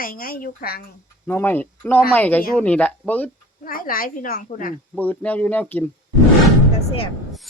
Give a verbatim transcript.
ไงอยู่ข้างหน่อไม้หน่อไม้ก็อยู่นี่แหละบ่อึดหลายๆพี่น้องพุ่นน่ะบ่อึดแนวอยู่แนวกินก็แซ่บ